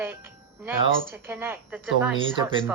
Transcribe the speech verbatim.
next to connect the device hotspot